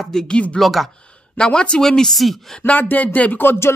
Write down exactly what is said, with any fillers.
they give blogger. Now what you when me see now then there because